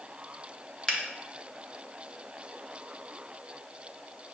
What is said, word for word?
(no speech)